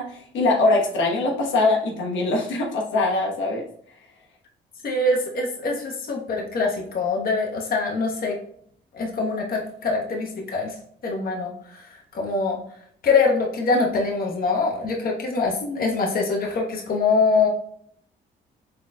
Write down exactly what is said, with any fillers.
y la hora extraño la pasada y también la otra pasada, ¿sabes? Sí, es, es, eso es súper clásico. Debe- o sea, no sé, es como una ca- característica del ser humano, como querer lo que ya no tenemos, ¿no? Yo creo que es más, es más eso. Yo creo que es como